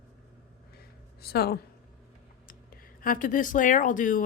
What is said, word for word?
So after this layer, I'll do